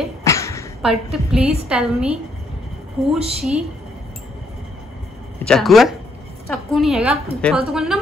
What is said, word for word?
but please tell me who she। चाकू है? चाकू नहीं हैगा।